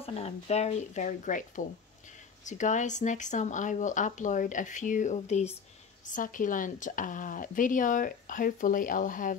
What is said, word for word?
and I'm very very grateful. So guys, next time I will upload a few of these succulent uh, video. Hopefully I'll have